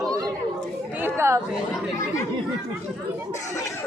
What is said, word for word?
Pick up.